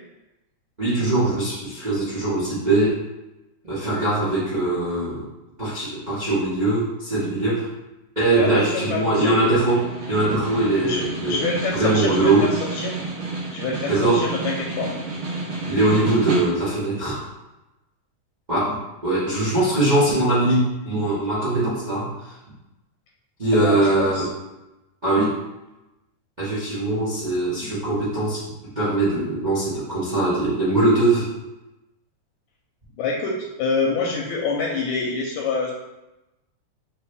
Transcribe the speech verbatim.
Oui, toujours, je, suis- je faisais toujours le zipper, euh, faire gaffe avec euh, partie, partie au milieu, celle du milieu. Et ben, effectivement, il y en a interro, il y en a interro, il est, je, il est je vais le faire sortir, vraiment je de vais le faire haut. sortir. Je vais le faire sortir, ne Trésor, t'inquiète pas. il est au niveau de, de la fenêtre. Ouais, ouais. Je, je pense que Jean, c'est mon ami, mon, ma compétence là. Qui, Ça marche, euh, Alex. ah oui, effectivement, c'est c'est une compétence qui permet de lancer de- comme ça des, des molotovs. Bah écoute, euh, moi j'ai vu Omen, il est, il est sur, euh,